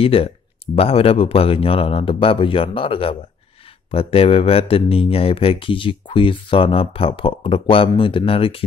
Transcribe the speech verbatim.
ida ba ba da ba ga nyo la no ba ba yo no ga ba ba te ba ba te ni nya e phe ki chi khui so na pha pho da kwa mu te na ri